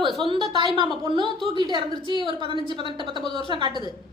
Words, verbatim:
சொந்த தாய் மாமா பொண்ணு தூக்கிட்டு இறந்துருச்சு. ஒரு பதினஞ்சு பதினெட்டு பத்தொன்பது வருஷம் காட்டுது.